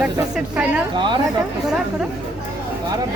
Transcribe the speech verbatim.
Breakfast set final.